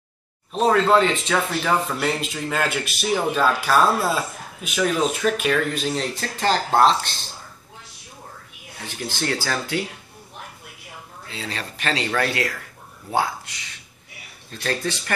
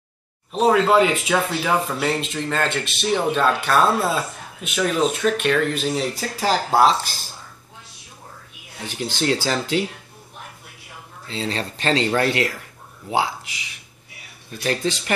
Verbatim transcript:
Hello everybody, it's Jeffrey Dove from Main Street Magic Co dot com. Uh, I'll show you a little trick here using a Tic Tac box. As you can see, it's empty. And I have a penny right here. Watch. You take this penny.